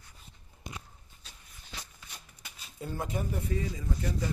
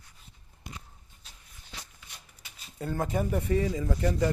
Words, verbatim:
المكان ده فين؟ المكان ده